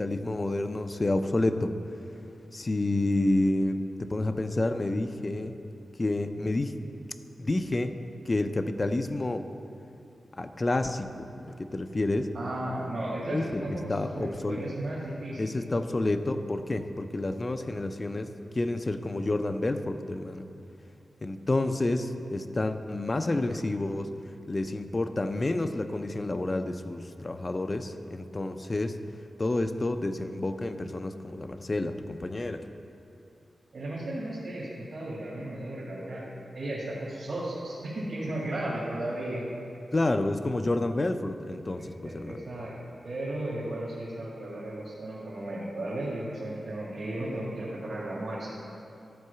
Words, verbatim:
capitalismo moderno sea obsoleto. Si te pones a pensar, me dije que, me di, dije que el capitalismo clásico al que te refieres, ah, no, ese está obsoleto. Ese está obsoleto, ¿por qué? Porque las nuevas generaciones quieren ser como Jordan Belfort, hermano. Entonces están más agresivos, les importa menos la condición laboral de sus trabajadores. Entonces todo esto desemboca en personas como la Marcela, tu compañera. En la Marcela no es que haya explotado la mano de obra laboral, ella está con sus socios, que es más grave todavía. Claro, es como Jordan Belfort, entonces, pues, hermano. Exacto, pero bueno, sí, es algo que hablaremos en otro momento, ¿vale? Yo personalmente tengo que irme, tengo que preparar el almuerzo.